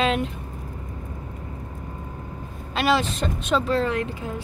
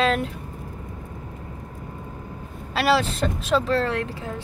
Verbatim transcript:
And I know it's so, so early because